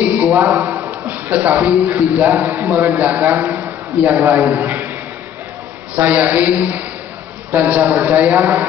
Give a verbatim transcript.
kuat tetapi tidak merendahkan yang lain. Saya yakin dan saya percaya